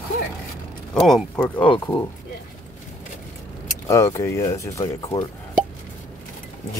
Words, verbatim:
Cork. Oh, cork. Oh, cool. Yeah. Oh, okay, yeah, it's just like a cork.